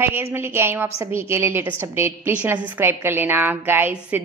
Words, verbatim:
Hi guys, मैं लेके आई हूँ आप सभी के लिए latest update. Please channel subscribe कर लेना गाइस।